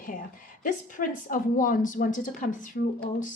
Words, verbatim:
here. This Prince of Wands wanted to come through also.